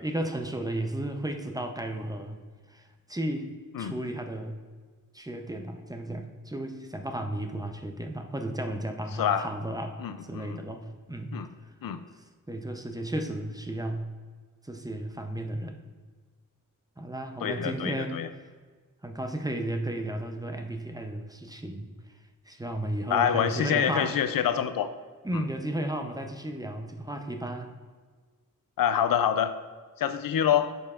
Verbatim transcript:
一个成熟的也是会知道该如何去处理他的缺点吧，嗯、这样讲就想办法弥补他缺点吧，或者叫人家帮他 cover up、嗯、之类的咯。嗯嗯嗯，所以这个世界确实需要这些方面的人。好啦，我们今天很高兴可以可以聊到这个 M B T I 的事情，希望我们以后哎，我谢谢也可以学学到这么多。嗯，有机会的话我们再继续聊这个话题吧。啊，好的好的，下次继续咯。